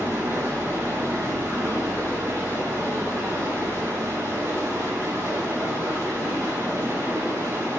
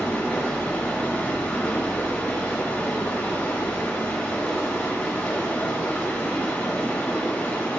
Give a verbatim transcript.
(no speech)